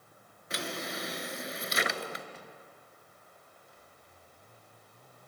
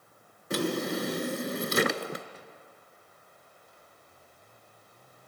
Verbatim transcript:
(no speech)